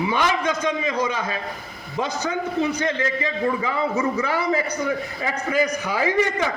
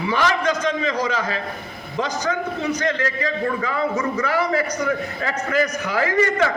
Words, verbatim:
मार्गदर्शन में हो रहा है। बसंत कुंज से लेकर गुड़गांव गुरुग्राम एक्सप्रेस हाईवे तक